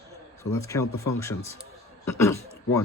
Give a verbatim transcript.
So let's count the functions. One.